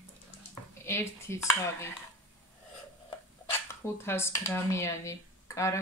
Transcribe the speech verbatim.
ერთი ცალი ხუთას გრამიანი